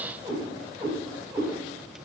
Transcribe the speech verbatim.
(no speech)